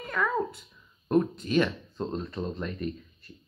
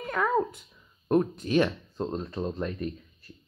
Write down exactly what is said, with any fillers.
me out." "Oh dear," thought the little old lady. She